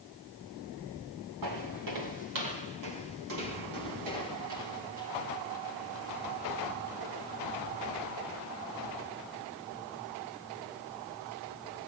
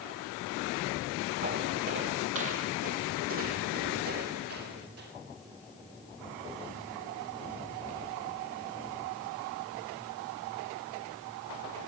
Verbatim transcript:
(no speech)